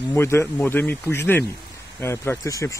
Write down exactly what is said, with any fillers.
młodymi późnymi. Praktycznie